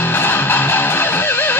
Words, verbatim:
(no speech)